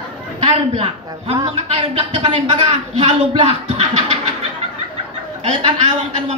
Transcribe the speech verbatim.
Tire block. Ang mga tire block na pa na yung baga, hollow block. Kaya tanawang tanawang